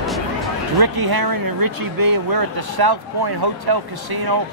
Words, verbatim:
Ricky Herron and Richie B, and we're at the South Point Hotel Casino